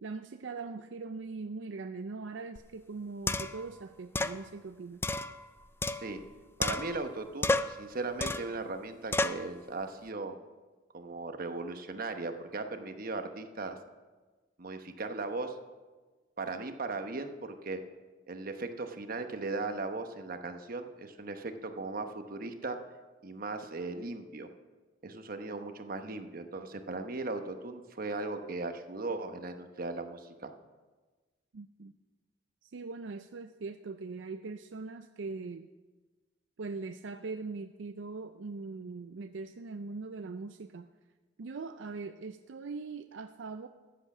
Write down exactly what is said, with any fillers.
la música da un giro muy, muy grande, ¿no? Ahora es que como que todo se acepta, no sé qué opinas. Sí, para mí el autotune, sinceramente, es una herramienta que ha sido como revolucionaria, porque ha permitido a artistas modificar la voz, para mí, para bien, porque el efecto final que le da a la voz en la canción es un efecto como más futurista y más eh, limpio. Es un sonido mucho más limpio. Entonces, para mí el autotune fue algo que ayudó en la industria de la música. Sí, bueno, eso es cierto, que hay personas que pues les ha permitido mmm, meterse en el mundo de la música. Yo, a ver, estoy a favor